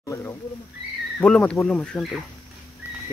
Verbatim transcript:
लग रहा हूँ। बोलो मत बोलो मत शांत।